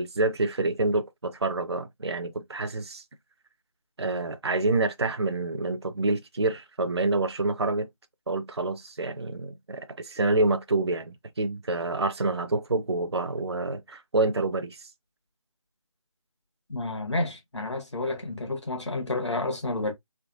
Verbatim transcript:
بالذات للفرقتين دول كنت باتفرّج آه، يعني كنت حاسس آآ عايزين نرتاح من من تطبيل كتير، فبما إن برشلونة خرجت فقُلت خلاص يعني آآ السيناريو مكتوب يعني، أكيد أرسنال هتخرج وب و وإنتر وباريس. ما ماشي، أنا بس باقول لك أنت شُفت ماتش إنتر آآ أرسنال وباريس